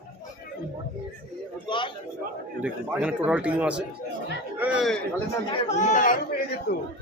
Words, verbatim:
দেখুন এখানে total team আছে।